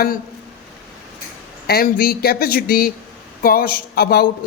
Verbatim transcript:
one M V capacity cost about